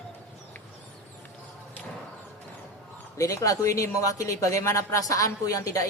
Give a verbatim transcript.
Lirik lagu ini mewakili bagaimana perasaanku yang tidak